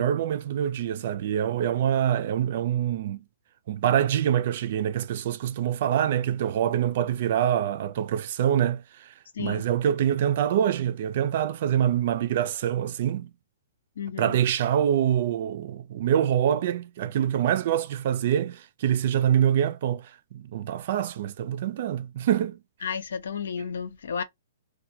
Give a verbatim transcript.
melhor momento do meu dia, sabe? É, um- é uma, é um, é um, um paradigma que eu cheguei, né? Que as pessoas costumam falar, né? Que o teu hobby não pode virar a, a tua profissão, né? Mas é Sim. o que eu tenho tentado hoje. Eu tenho tentado fazer uma, uma migração, assim, para Uhum. deixar o, o meu hobby, aquilo que eu mais gosto de fazer, que ele seja também meu ganha-pão. Não tá fácil, mas estamos tentando. Ai, isso é tão lindo. Eu